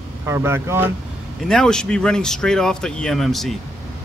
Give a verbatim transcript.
Power back on. And now it should be running straight off the E M M C.